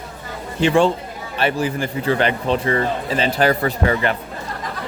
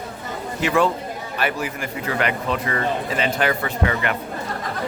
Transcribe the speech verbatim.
He wrote, I believe in the future of agriculture, in the entire first paragraph.